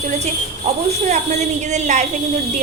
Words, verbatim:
চলেছে। অবশ্যই আপনাদের নিজেদের লাইফে কিন্তু